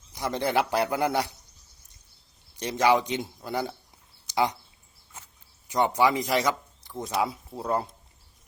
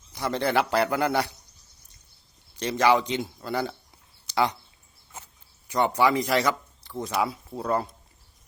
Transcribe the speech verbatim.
ถ้าไม่ได้นับแปดวันนั้นนะเจมยาวกินวันนั้นอ่ะชอบฟ้ามีชัยครับคู่สามคู่รอง